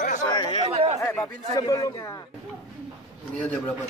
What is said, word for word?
Sebelum ini ada berapa